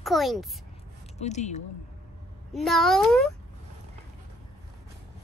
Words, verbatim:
coins. Pwede yun. No.